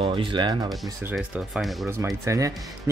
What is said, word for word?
źle, nawet myślę, że jest to fajne urozmaicenie.